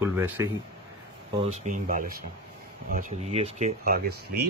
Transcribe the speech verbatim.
बिल्कुल वैसे ही और स्क्रीन बैलेंस है। अच्छा जी, ये इसके आगे स्लीव